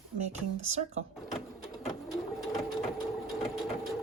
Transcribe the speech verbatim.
making the circle.